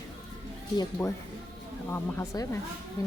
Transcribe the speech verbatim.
як би. О, магазини.